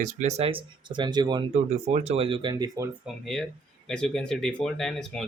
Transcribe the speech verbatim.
display size. So friends, you want to default, so as you can default from here, as you can see default and small